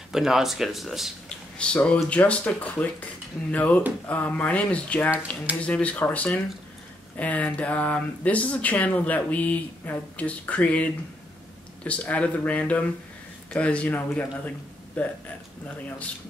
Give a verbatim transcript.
but not as good as this. So just a quick note, uh, my name is Jack and his name is Carson, and um, this is a channel that we uh, just created just out of the random because, you know, we got nothing that nothing else